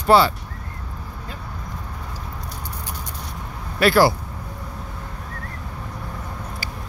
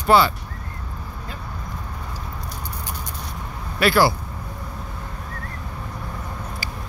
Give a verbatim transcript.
Spot. Yep. Mako.